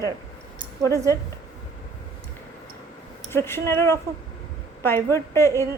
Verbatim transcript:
What is it? Friction error of a pivot in